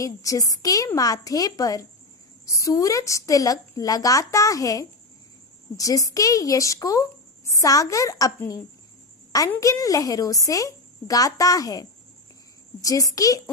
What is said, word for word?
जिसके माथे पर सूरज तिलक लगाता है, जिसके यश को सागर अपनी अनगिन लहरों से गाता है, जिसकी